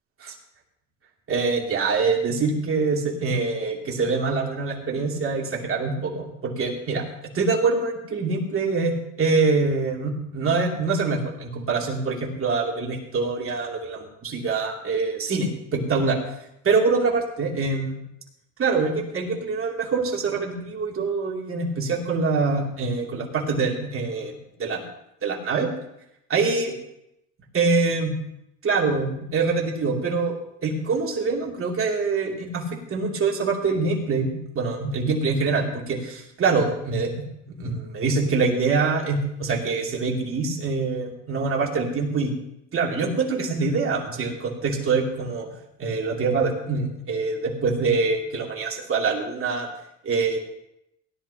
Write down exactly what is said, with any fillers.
Eh, ya, eh, decir que se, eh, que se ve mal la buena la experiencia, exagerar un poco. Porque, mira, estoy de acuerdo en que el gameplay es, eh, no es, no es el mejor en comparación, por ejemplo, a lo que es la historia, a lo que es la música, eh, cine, espectacular. Pero por otra parte, eh, claro, el, ga- el gameplay no es el mejor, se hace repetitivo y todo, y en especial con, la, eh, con las partes del, eh, de, la, de las naves. Ahí eh, claro, es repetitivo, pero el cómo se ve no creo que afecte mucho esa parte del gameplay. Bueno, el gameplay en general, porque, claro, me, me dices que la idea es, o sea, que se ve gris eh, una buena parte del tiempo y, claro, yo encuentro que esa es la idea. O sea, el contexto es como eh, la Tierra de- eh, después de que la humanidad se fue a la Luna. eh,